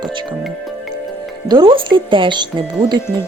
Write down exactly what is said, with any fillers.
лапочками. Дорослі теж не будуть нудьгувати.